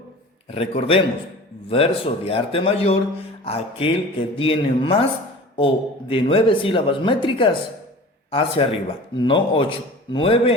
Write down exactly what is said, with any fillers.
Recordemos, verso de arte mayor, aquel que tiene más o de nueve sílabas métricas hacia arriba, no ocho, nueve